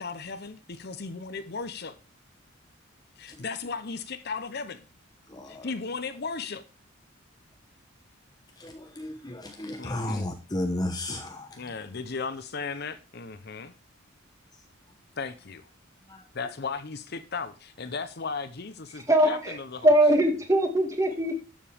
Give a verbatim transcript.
out of heaven because he wanted worship. That's why he's kicked out of heaven. He wanted worship. Oh, my goodness. Yeah, did you understand that? Mm-hmm. Thank you. That's why he's kicked out. And that's why Jesus is the captain of the host.